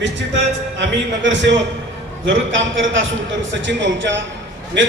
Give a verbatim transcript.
निश्चितच आम्ही नगरसेवक जरूर काम करत असू तर सचिन भाऊच्या